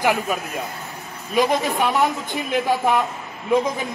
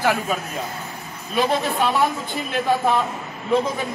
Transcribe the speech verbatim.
चालू कर दिया। लोगों के सामान को छीन लेता था, लोगों के